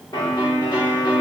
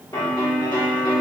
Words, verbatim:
(no speech)